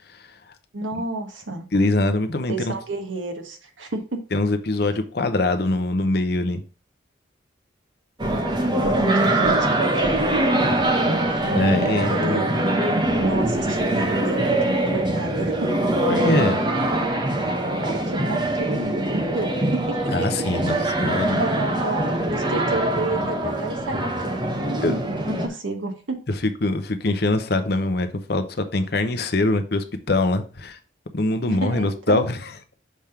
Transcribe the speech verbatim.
Nossa, Grey's Anatomy também vocês tem são uns, guerreiros. tem uns episódios quadrados no, no meio ali. Hum, não sabia. É, é, Vou assistir. Vou marcar aqui. é. Ah, sim, Grey's Anatomy. Gostei, tô, eu ia até sair aqui. Eu, Não consigo. eu fico, eu fico enchendo o saco da minha mulher que eu falo que só tem carniceiro naquele hospital lá. Todo mundo morre no hospital. Então.